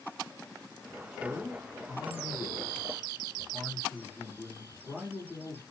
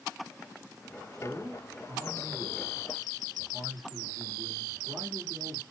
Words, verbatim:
Orange has been doing bridal bills